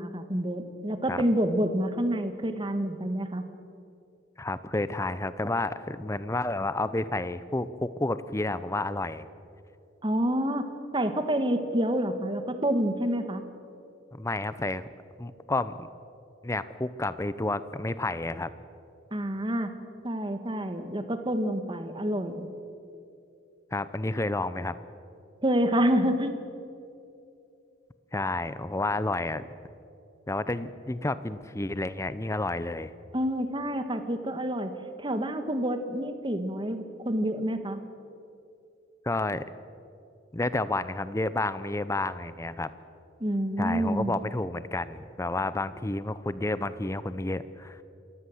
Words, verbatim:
ค่ะคุณเบสแล้วก็เป็นบดบดมาข้างในเคยทานเหมือนกันไหมคะครับเคยทานครับแต่ว่าเหมือนว่าแบบว่าเอาไปใส่คู่คุกคู่กับชีสอะผมว่าอร่อยอ๋อใส่เข้าไปในเกี๊ยวเหรอคะแล้วก็ต้มใช่ไหมคะไม่ครับใส่ก็เนี่ยคลุกกับไอตัวไม้ไผ่อะครับอ่าใช่ใช่แล้วก็ต้มลงไปอร่อยครับอันนี้เคยลองไหมครับเคยค่ะ ใช่เพราะว่าอร่อยอ่ะแต่ว่าจะยิ่งชอบกินชีสอะไรเงี้ยยิ่งอร่อยเลยเออใช่ค่ะชีสก็อร่อยแถวบ้านคุณโบดนี่ตีน้อยคนเยอะไหมคะก็แล้วแต่วันนะครับเยอะบ้างไม่เยอะบ้างอะไรเนี้ยครับอืใช่ผมก็บอกไม่มถูกเหมือนกันแบบว่าบางทีมันคนเยอะบางทีก็คนไม่เยอะ